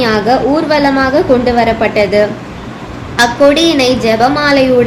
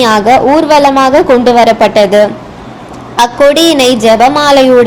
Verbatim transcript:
ஊர்வலமாக கொண்டு வரப்பட்டது. அக்கொடியினை ஜெபமாலையுடன்